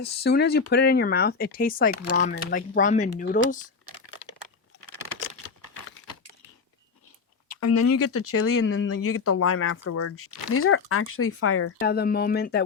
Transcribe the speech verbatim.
As soon as you put it in your mouth, it tastes like ramen, like ramen noodles. And then you get the chili and then you get the lime afterwards. These are actually fire. Now the moment that